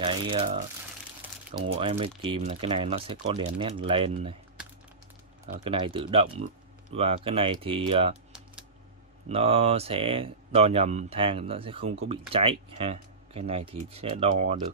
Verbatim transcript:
cái uh, đồng hồ em bê kìm này, cái này nó sẽ có đèn nét lên này, uh, cái này tự động, và cái này thì uh, nó sẽ đo nhầm thang, nó sẽ không có bị cháy ha. Cái này thì sẽ đo được